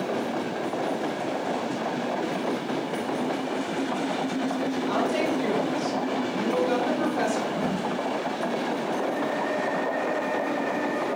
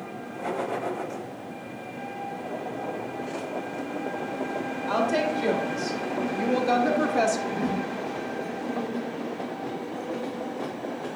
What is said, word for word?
I'll take yours. You will got the professor.